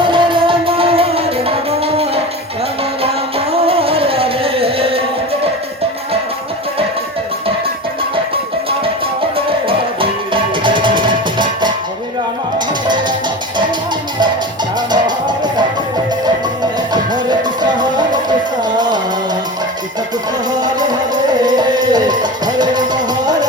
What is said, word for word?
Hare Krishna, Hare Krishna, Hare Hare, Hare Rama, Hare